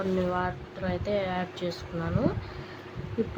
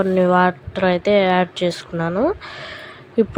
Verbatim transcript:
కొన్ని వాటర్ అయితే యాడ్ చేసుకున్నాను. ఇప్పుడు